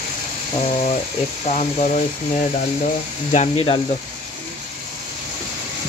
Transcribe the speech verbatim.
और एक काम करो, इसमें डाल दो, जामनी डाल दो।